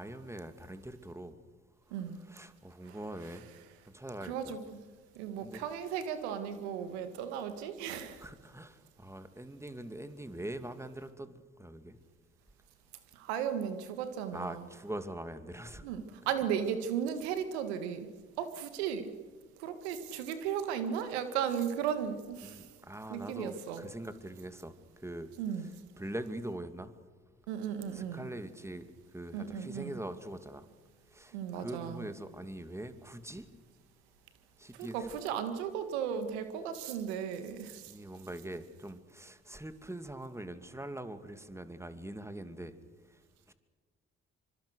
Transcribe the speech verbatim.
아이언맨이랑 다른 캐릭터로 응. 어 궁금하네. 찾아봐야겠다. 그래가지고 뭐 근데... 평행 세계도 아니고 왜 또 나오지? 아 엔딩 근데 엔딩 왜 마음에 안 들었던 거야 그게? 아이언맨 죽었잖아. 아 죽어서 마음에 안 들었어. 응. 아니 근데 이게 죽는 캐릭터들이 어 굳이 그렇게 죽일 필요가 있나? 약간 그런 아, 느낌이었어. 나도 그 생각 들긴 했어. 그 응. 블랙 위도우였나? 응, 응, 응, 스칼렛 위치 그 살짝 응, 희생해서 응, 죽었잖아. 응, 그 맞아. 부분에서 아니 왜 굳이? 그러니까 굳이 안 죽어도 될 것 같은데. 이 뭔가 이게 좀 슬픈 상황을 연출하려고 그랬으면 내가 이해는 하겠는데